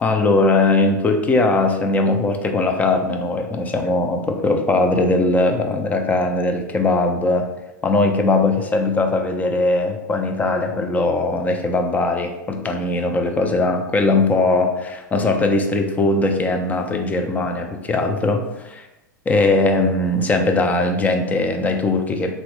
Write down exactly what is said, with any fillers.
Allora, in Turchia se andiamo forte con la carne noi, noi siamo proprio padri del- della carne, del kebab, ma non il kebab che sei abituato a vedere qua in Italia, quello dei kebabari, col panino, quelle cose là, quella è un po' una sorta di street food che è nato in Germania più che altro, e, mm, sempre da gente, dai turchi che